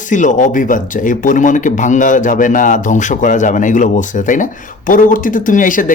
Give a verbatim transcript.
ছিল অবিভাজ্য, এই পরমাণুকে ভাঙা যাবে না, ধ্বংস করা যাবে না, এগুলো বলছে, তাই না? পরবর্তীতে তুমি এসে